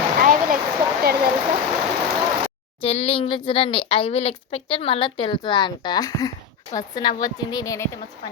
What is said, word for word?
I will expected తెలుసా చెల్లి English చూడండి. ఐ విల్ ఎక్స్పెక్టెడ్ మళ్ళీ తెలుసా అంట. మస్తు నవ్వు వచ్చింది. నేనైతే మస్తు